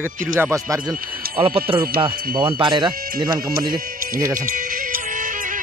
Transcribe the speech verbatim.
तिरुगा bus park जुन अलपत्र रूपमा भवन पारेर निर्माण कम्पनीले हिँडेका छन्।